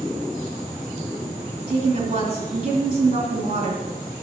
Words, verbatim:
taking the blood and giving some milk and water.